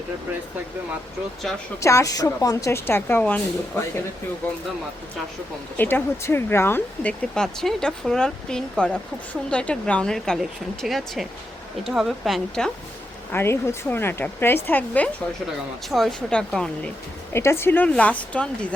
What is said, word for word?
এটার প্রাইস থাকবে মাত্র চারশো পঞ্চাশ টাকা ওয়ানলি। পাইকারি থেকে কম দাম মাত্র চারশো পঞ্চাশ। এটা হচ্ছে গ্রাউন্ড, দেখতে পাচ্ছেন এটা ফ্লোরাল প্রিন্ট করা, খুব সুন্দর একটা গ্রাউন্ডের কালেকশন, ঠিক আছে। এটা হবে প্যান্টটা, আর এই হচ্ছে ওড়নাটা। প্রাইস থাকবে ছয়শো টাকা মাত্র, ছয়শো টাকা অনলি। এটা ছিল লাস্ট অন ডিজাইন।